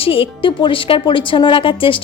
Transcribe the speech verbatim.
একটু পরিষ্কার পরিচ্ছন্ন রাখার চেষ্টা